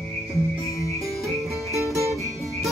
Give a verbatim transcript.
(no speech)